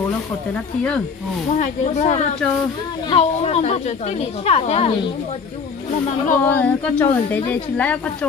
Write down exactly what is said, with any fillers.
了好的那天啊，我还觉得这头我们这里下的，那么那个个招人在这去来个招。